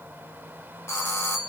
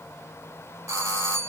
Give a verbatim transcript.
(no speech)